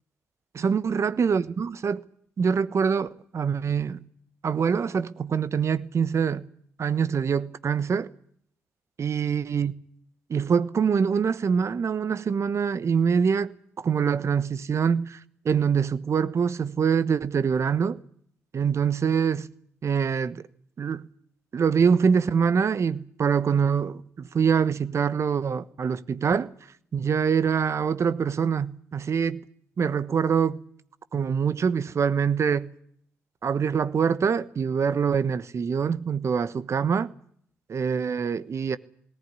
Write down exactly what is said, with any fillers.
Son muy rápidos, ¿no? O sea, yo recuerdo a mi abuelo, o sea, cu- cuando tenía quince años le dio cáncer y, y fue como en una semana, una semana y media, como la transición en donde su cuerpo se fue deteriorando. Entonces, eh, l- lo vi un fin de semana y para cuando fui a visitarlo al hospital, ya era otra persona. Así me recuerdo como mucho visualmente abrir la puerta y verlo en el sillón junto a su cama. eh, y